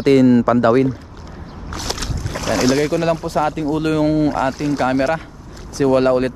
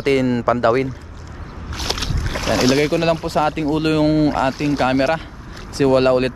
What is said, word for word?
natin pandawin. Yan, ilagay ko na lang po sa ating ulo yung ating camera kasi wala ulit